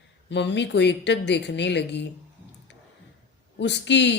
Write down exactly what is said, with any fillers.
Mummy को एकटक देखने लगी। उसकी